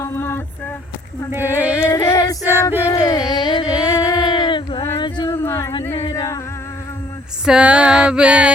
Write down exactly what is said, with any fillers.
सवेरे सवेरे भजु मन राम सवेरे।